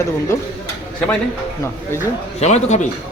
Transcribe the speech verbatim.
বন্ধু সেমাই নেই না, এই যে সেমাই তো খাবি।